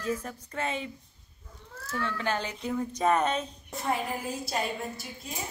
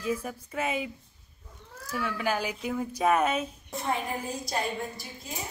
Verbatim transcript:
ये सब्सक्राइब। तो मैं बना लेती हूँ चाय। फाइनली चाय बन चुकी है।